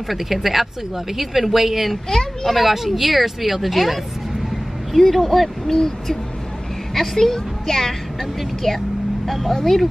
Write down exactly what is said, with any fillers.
for the kids. They absolutely love it. He's been waiting, oh my gosh, years to be able to do this. You don't want me to, actually, yeah, I'm gonna get um, a little